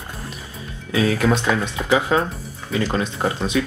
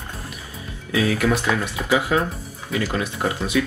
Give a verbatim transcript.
Eh, ¿Qué más trae nuestra caja? Viene con este cartoncito.